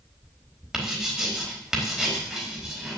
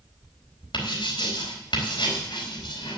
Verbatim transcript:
(no speech)